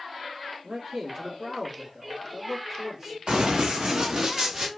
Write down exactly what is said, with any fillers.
When I came to the brow of the hill, I looked towards